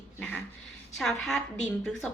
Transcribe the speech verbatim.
นะคะชาวธาตุดินพฤษภ